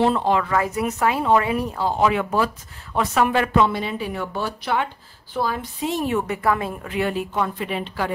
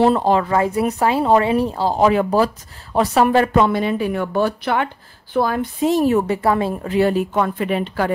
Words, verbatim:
moon or rising sign, or any uh, or your birth, or somewhere prominent in your birth chart. So I'm seeing you becoming really confident, courageous.